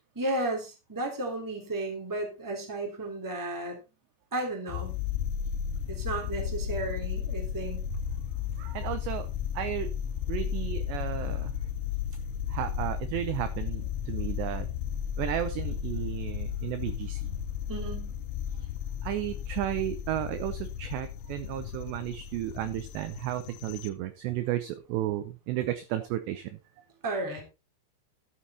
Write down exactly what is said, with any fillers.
Yes, that's the only thing. But aside from that, I don't know. It's not necessary, I think. And also, I really uh, ha- uh it really happened to me that when I was in i- in a B G C, Mm-hmm. I try. Uh, I also check and also manage to understand how technology works in regards to oh, in regards to transportation. All right.